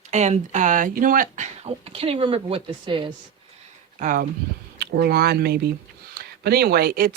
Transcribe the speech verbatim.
And uh, you know what? I can't even remember what this says. Um, or line maybe. But anyway, it's